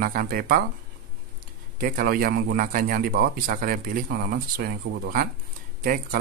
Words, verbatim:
Menggunakan PayPal. Oke, kalau yang menggunakan yang di bawah bisa kalian pilih teman-teman sesuai dengan kebutuhan. Oke, kalau